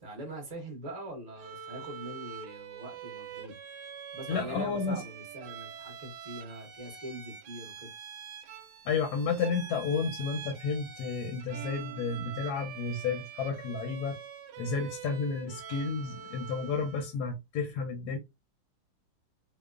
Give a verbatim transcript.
تعليمها سهل بقى ولا هياخد مني وقت ومجهود؟ بسمع لا ان هي اه صعبة بس. مش سهلة انك تتحكم فيها، فيها سكيلز كتير وكده. ايوه عامة انت اونس ما انت فهمت انت ازاي ب- بتلعب وازاي بتحرك اللعيبة، ازاي بتستخدم السكيلز، انت مجرد بس ما تفهم الدنيا